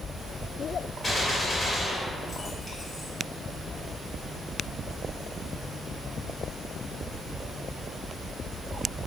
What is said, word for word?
(no speech)